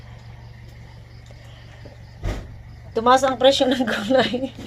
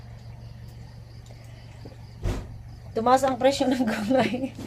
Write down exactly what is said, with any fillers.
Tumaas ang presyo ng gulay.